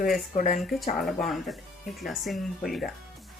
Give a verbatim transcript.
వేసుకోవడానికి చాలా బాగుంటుంది. ఇట్లా సింపుల్గా